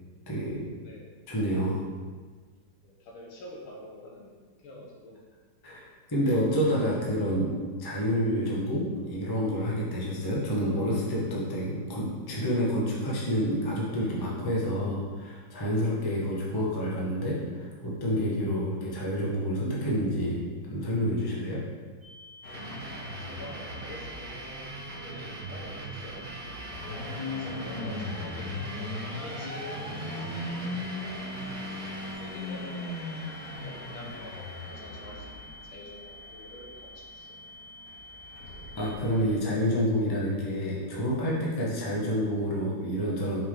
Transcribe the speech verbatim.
되게 네. 좋네요. 네, 다들 취업을 바라고 하는 상태여가지고. 근데 어쩌다가 그런 자율전공 이런 걸 하게 되셨어요? 저는 어렸을 때부터 되게 건, 주변에 건축하시는 가족들도 많고 해서 자연스럽게 건축공학과를 갔는데 어떤 계기로 이렇게 자율전공을 선택했는지 좀 설명해 주실래요? 어, 제가 어렸을 때부터 꿈이 따로 없었어요. 그래서 이 직업을 쓰게 되면은 어, 그냥 더 전전할 수 있는 자율전공학부를 가고 싶었어요. 아, 그럼 이 자율전공이라는 게 졸업할 때까지 자율전공으로 이런저런